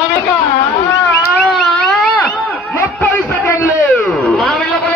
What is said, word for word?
ముప్పై సెకండ్లు